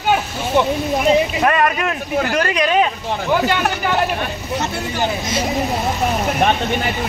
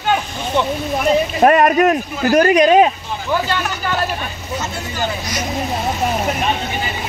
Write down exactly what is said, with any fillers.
अरे अर्जुन दोरी घे रे